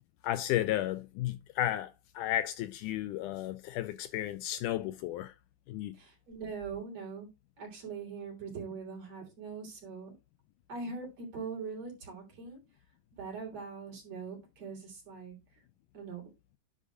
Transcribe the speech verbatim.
I said, uh, y- I, I asked if you uh, have experienced snow before, and you. No, no. Actually, here in Brazil, we don't have snow, so I heard people really talking bad about snow because it's like, I don't know,